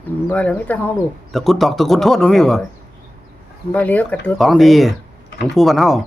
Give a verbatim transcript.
บ่แล้วมีแต่ของลูกตะกุดตอกตะกุดโทษบ่มีบ่บ่เหลียวกระตุ้ดของดีของผู้บ้านเฮา